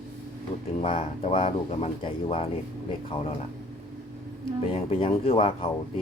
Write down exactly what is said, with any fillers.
พูดถึงว่าแต่ว่าลูกก็มั่นใจอยู่ว่าเลขเลขเขาแล้วล่ะเป็นยังเป็นยังคือว่าเขาตี